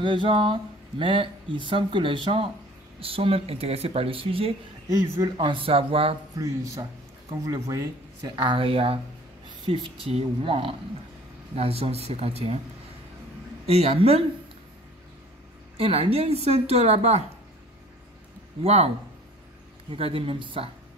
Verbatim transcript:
les gens, mais il semble que les gens sont même intéressés par le sujet et ils veulent en savoir plus. Comme vous le voyez, c'est Area cinquante et un, la zone cinquante et un. Et il y a même un alien center là-bas. Waouh! Regardez même ça.